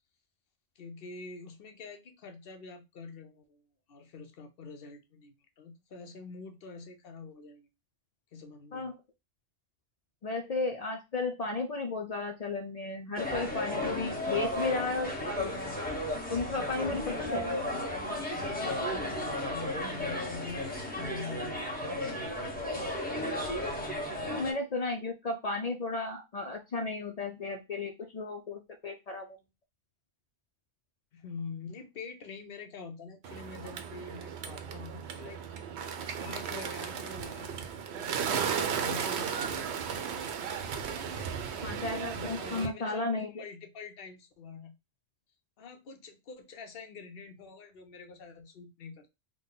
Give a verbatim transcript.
क्योंकि उसमें क्या है कि खर्चा भी आप कर रहे हो और फिर उसका आपको रिजल्ट भी नहीं मिल रहा, तो फिर ऐसे मूड तो ऐसे ही खराब हो जाएगी किसी बंदे का। हाँ, वैसे आजकल पानी पूरी बहुत ज्यादा चलन में है, हर कोई पानी पूरी बेच भी रहा है और खा भी रहा है। तुमको पानी पूरी पसंद है? हाँ, मैंने सुना है कि उसका पानी थोड़ा अ, अच्छा नहीं होता है सेहत के लिए, कुछ लोगों को उससे पेट खराब हो। हम्म नहीं, पेट नहीं, मेरे क्या होता है ना, एक्चुअली मैं जब भी खाता हूँ ना, तो लाइक भूख वगैरह तो नहीं लगती है, हाँ, शायद उसका और ये मेरे मसाला साथ नहीं है। मल्टीपल टाइम्स हुआ है। हाँ, कुछ कुछ ऐसा इंग्रेडिएंट होगा जो मेरे को शायद सूट नहीं करता।